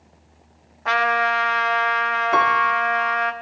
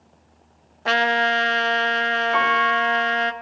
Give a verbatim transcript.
(no speech)